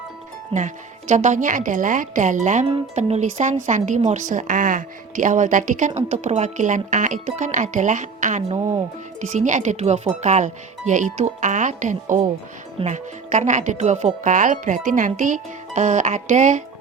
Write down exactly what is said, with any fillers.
Nah, contohnya adalah dalam penulisan sandi Morse A. Di awal tadi kan untuk perwakilan A itu kan adalah ano. Di sini ada dua vokal, yaitu A dan O. Nah, karena ada dua vokal, berarti nanti e, ada